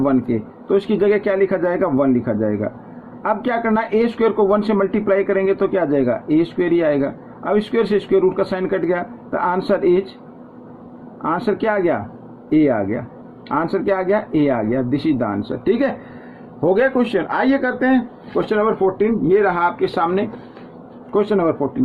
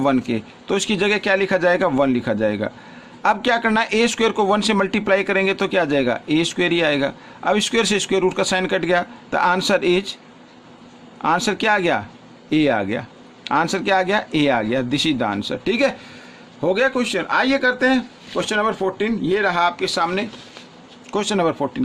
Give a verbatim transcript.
One के, तो इसकी जगह क्या लिखा जाएगा, वन लिखा जाएगा। अब क्या करना है, ए स्क्वायर को वन से मल्टीप्लाई करेंगे तो क्या आ जाएगा, ए स्क्वायर ही आएगा। अब स्क्वायर से स्क्वायर रूट का साइन कट गया, तो आंसर इज, आंसर क्या आ गया, ए आ गया। आंसर क्या आ गया, ए आ गया। This is the answer. ठीक है, हो गया क्वेश्चन। आइए करते हैं क्वेश्चन नंबर फोर्टीन। ये रहा आपके सामने क्वेश्चन नंबर फोर्टीन।